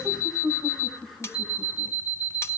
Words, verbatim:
(no speech)